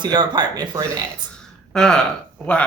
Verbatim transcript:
to your apartment for that. Uh, wow.